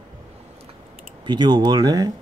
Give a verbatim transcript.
비디오 원래